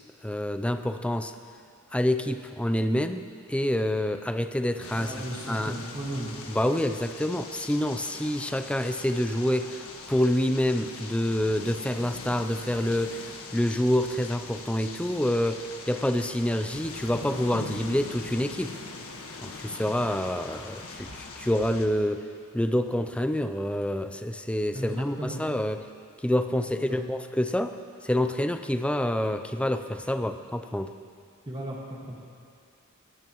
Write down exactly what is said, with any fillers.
euh, d'importance à l'équipe en elle-même et euh, arrêter d'être un, un... Bah oui, exactement. Sinon, si chacun essaie de jouer pour lui-même, de, de faire la star, de faire le, le joueur très important et tout, il euh, n'y a pas de synergie, tu vas pas pouvoir dribbler toute une équipe. Tu seras, tu, tu auras le, le dos contre un mur. Euh, c'est vraiment pas ça euh, qu'ils doivent penser. Et je pense que ça, c'est l'entraîneur qui va, euh, qui va leur faire savoir, comprendre. Qui va leur comprendre.